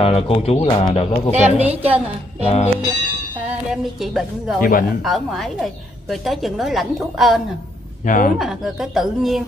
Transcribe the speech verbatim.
là cô chú là đợt đó cô đem đi hết trơn à, đem à. đi à, đem đi trị bệnh rồi trị bệnh. Ở ngoài rồi rồi tới chừng nói lãnh thuốc ên à. Dạ. Uống à, rồi cái tự nhiên